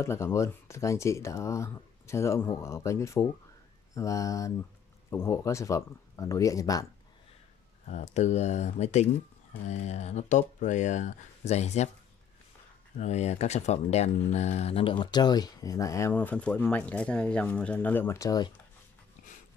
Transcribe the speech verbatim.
Rất là cảm ơn các anh chị đã theo dõi ủng hộ kênh Viết Phú và ủng hộ các sản phẩm ở nội địa Nhật Bản, à, từ uh, máy tính, uh, laptop, rồi uh, giày dép, rồi uh, các sản phẩm đèn uh, năng lượng mặt trời. Là em phân phối mạnh cái dòng năng lượng mặt trời.